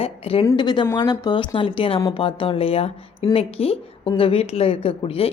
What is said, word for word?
ரெண்டு விதமான பர்சனாலிட்டியை நம்ம பார்த்தோம் இல்லையா? இன்றைக்கி உங்கள் வீட்டில் இருக்கக்கூடிய